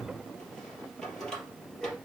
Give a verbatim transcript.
(no speech)